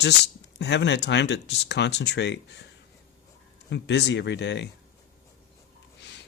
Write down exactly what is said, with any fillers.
just haven't had time to just concentrate. I'm busy every day.